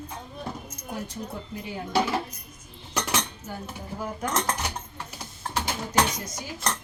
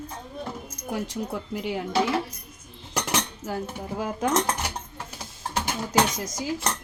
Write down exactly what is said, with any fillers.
కొంచెం కొత్తిమీర వేయండి. దాని తర్వాత మూత వేసేసి